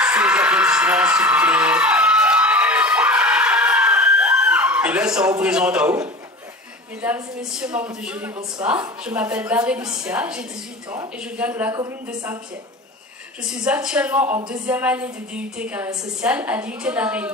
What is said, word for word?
Et là, ça représente en haut. Mesdames et messieurs membres du jury, bonsoir. Je m'appelle Barré Lucia, j'ai dix-huit ans et je viens de la commune de Saint-Pierre. Je suis actuellement en deuxième année de D U T carrière sociale à l'I U T de la Réunion.